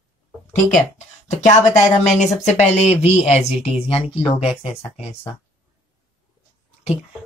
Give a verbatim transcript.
ठीक है, तो क्या बताया था मैंने सबसे पहले, v एज इट इज, यानी कि log x ऐसा कैसा, ठीक।